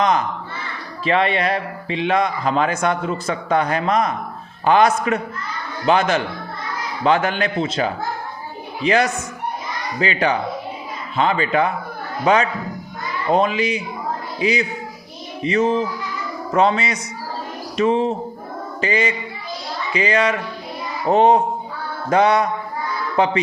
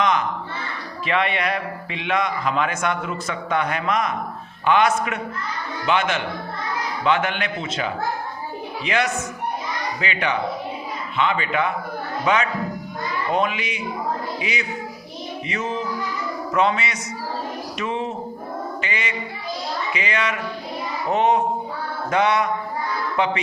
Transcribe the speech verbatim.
माँ, क्या यह पिल्ला हमारे साथ रुक सकता है माँ? आस्क्ड बादल, बादल ने पूछा। यस बेटा, हाँ बेटा, but only if you promise to take care of the puppy.